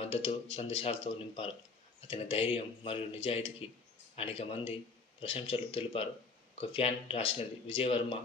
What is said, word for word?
మద్దతు సందేశాలతో నింపారు. అతని ధైర్యం మరియు నిజాయితీకి అనేక మంది ప్రశంసలు తెలిపారు. కొఫ్యాన్ రాసినది విజయవర్మ